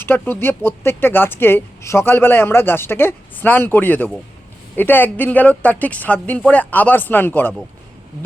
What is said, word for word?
Booster two দিয়ে প্রত্যেকটা গাছকে সকালবেলায় আমরা গাছটাকে স্নান করিয়ে দেবো। এটা একদিন গেল, তার ঠিক সাত দিন পরে আবার স্নান করাবো।